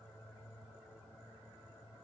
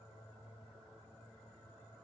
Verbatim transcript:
(no speech)